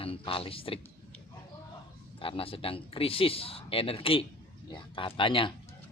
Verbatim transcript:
tanpa listrik karena sedang krisis energi ya katanya.